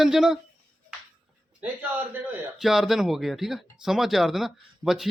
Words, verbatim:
ਅੰਜਨ ਨਹੀਂ ਚਾਰ ਦਿਨ ਹੋਏ ਆ ਚਾਰ ਦਿਨ ਹੋ ਗਏ ਆ ਠੀਕ ਆ ਸਮਾਂ ਚਾਰ ਦਿਨ ਬੱਚੀ